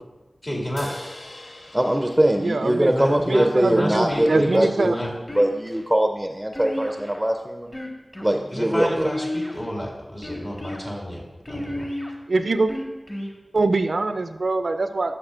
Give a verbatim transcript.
Okay, can I? I'm, I'm just saying, you, yeah, you're going to come up here and say you're not getting invested, but you called me an antichrist and a blasphemer? Like, is it fine if I speak, or like, is it not my time yet? If you gonna be honest, bro, like, that's why